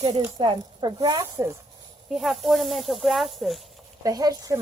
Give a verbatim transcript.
It is um, for grasses. If you have ornamental grasses, the hedge trimmer